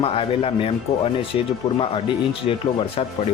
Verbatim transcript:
આવેલા મેમકો અને સેજપુરમાં અઢી ઇંચ જેટલો વરસાદ પડ્યો।